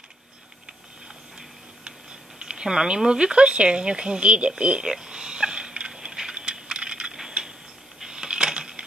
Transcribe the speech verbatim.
Here, Mommy, move you closer and you can get it better.